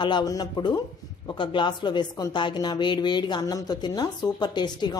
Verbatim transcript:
అలా ఉన్నప్పుడు ఒక గ్లాస్లో వేసుకొని తాగినా, వేడి వేడిగా అన్నంతో తిన్నా సూపర్ టేస్టీగా